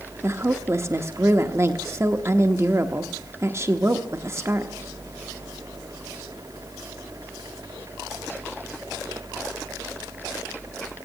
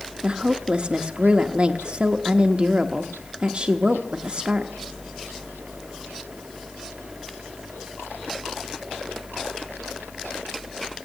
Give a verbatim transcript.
The hopelessness grew at length so unendurable that she woke with a start.